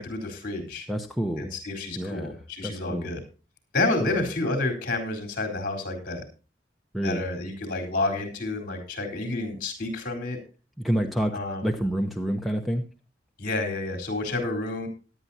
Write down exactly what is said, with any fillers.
through the fridge That's cool. and see if she's Yeah, cool, see if that's she's all cool. good. They have a they have a few other cameras inside the house like that, that Really? are that you could, like, log into and, like, check you can even speak from it. You can, like, talk, like, Um from room to room kinda thing? Yeah, yeah, yeah, so whichever room